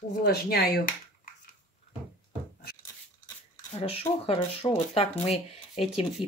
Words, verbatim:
увлажняю. Хорошо, хорошо. Вот так мы этим и